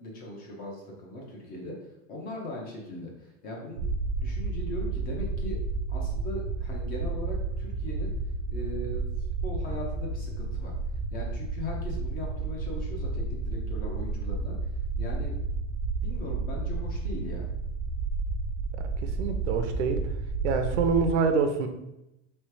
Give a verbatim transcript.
de çalışıyor bazı takımlar Türkiye'de. Onlar da aynı şekilde. Yani bunu düşününce diyorum ki demek ki aslında hani genel olarak Türkiye'nin e, futbol hayatında bir sıkıntı var. Yani çünkü herkes bunu yaptırmaya çalışıyorsa teknik direktörler oyuncularına, yani bilmiyorum, bence hoş değil ya. Ya kesinlikle hoş değil. Yani sonumuz hayır olsun.